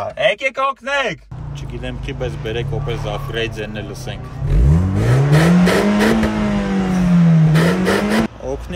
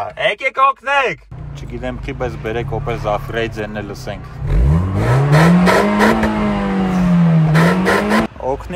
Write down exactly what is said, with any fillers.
Եկեք օգնեք։ Չգիտեմ խի, բայց բերեք Opel Zafira-ն էլ լսենք։ Օգնի